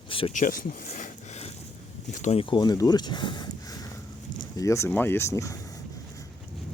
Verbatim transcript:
Все чесно. Ніхто нікого не дурить. Є зима, є сніг.